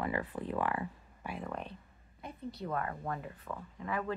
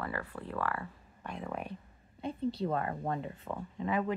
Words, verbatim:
wonderful you are, by the way. I think you are wonderful, and I would